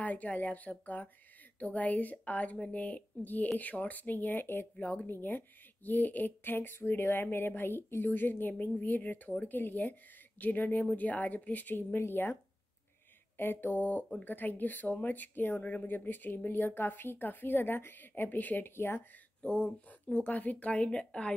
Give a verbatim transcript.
हाल चाल है आप सबका। तो गाइस आज मैंने ये एक शॉर्ट्स नहीं है, एक व्लॉग नहीं है, ये एक थैंक्स वीडियो है मेरे भाई इल्यूजन गेमिंग वीर राठौड़ के लिए, जिन्होंने मुझे आज अपनी स्ट्रीम में लिया। तो उनका थैंक यू सो मच कि उन्होंने मुझे अपनी स्ट्रीम में लिया और काफ़ी काफ़ी ज़्यादा अप्रिशिएट किया। तो वो काफ़ी काइंड